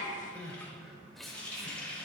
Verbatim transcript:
(no speech)